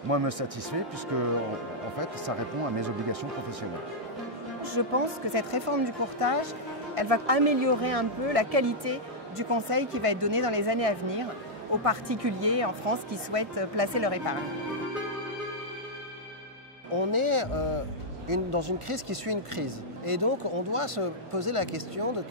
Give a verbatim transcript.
Moi, me satisfait puisque, en fait, ça répond à mes obligations professionnelles. Je pense que cette réforme du courtage, elle va améliorer un peu la qualité du conseil qui va être donné dans les années à venir aux particuliers en France qui souhaitent placer leur épargne. On est euh, une, dans une crise qui suit une crise. Et donc, on doit se poser la question de